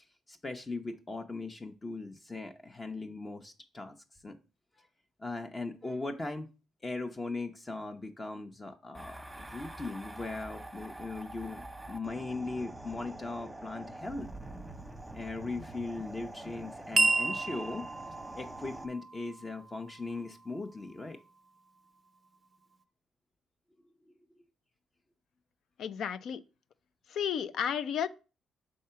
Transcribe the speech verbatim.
especially with automation tools uh, handling most tasks. Uh, and over time, aerophonics uh, becomes a, a routine where uh, you mainly monitor plant health, uh, refill nutrients, and ensure equipment is uh, functioning smoothly, right? Exactly. See, I really